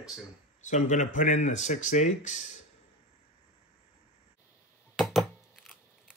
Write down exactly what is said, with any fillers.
So I'm going to put in the six eggs.